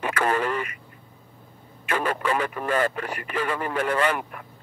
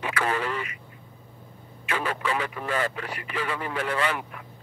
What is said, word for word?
Y como le dije, yo no prometo nada, pero si Dios a mí me levanta,